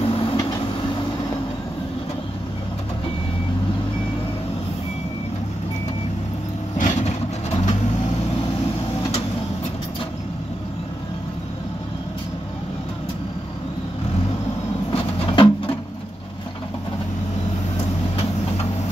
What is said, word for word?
(no speech)